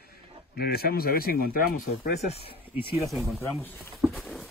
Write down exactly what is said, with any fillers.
Regresamos a ver si encontramos sorpresas. Y si las encontramos.